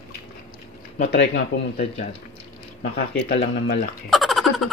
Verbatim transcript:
Matry nga pumunta dyan. Makakita lang ng malaki.